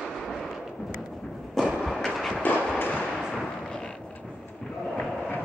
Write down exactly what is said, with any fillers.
(no speech)